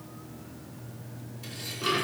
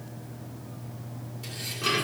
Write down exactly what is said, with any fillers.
(no speech)